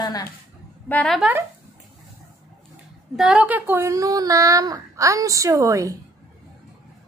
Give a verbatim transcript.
बराबर। ધારો કે કોઈનું નામ અંશ હોય